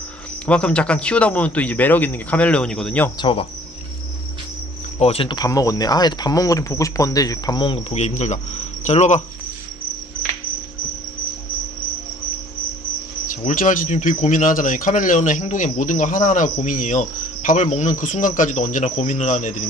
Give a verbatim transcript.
그만큼 잠깐 키우다 보면 또 이제 매력 있는 게 카멜레온이거든요. 잡아봐. 어, 쟤는 또 밥 먹었네. 아, 얘도 밥 먹는 거 좀 보고 싶었는데 밥 먹는 거 보기 힘들다. 자, 일로 와봐. 자, 올지 말지 지금 되게 고민을 하잖아요. 카멜레온은 행동의 모든 거 하나하나가 고민이에요. 밥을 먹는 그 순간까지도 언제나 고민을 하는 애들인데